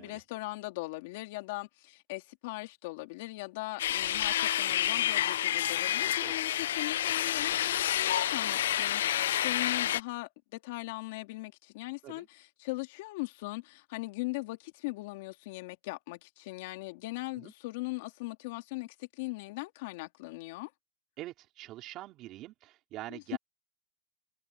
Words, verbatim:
bir restoranda da olabilir ya da e, sipariş de olabilir ya da e, marketten alınan bölgede de olabilir. Bunları seçeneklerden sormak istiyorum. Sorunu daha detaylı anlayabilmek için. Yani sen Tabii. çalışıyor musun? Hani günde vakit mi bulamıyorsun yemek yapmak için? Yani Hı genel hı. sorunun asıl motivasyon eksikliğin neyden kaynaklanıyor? Evet, çalışan biriyim. Yani